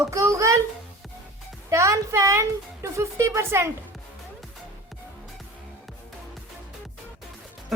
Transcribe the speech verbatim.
Okay, Google, turn fan to fifty percent.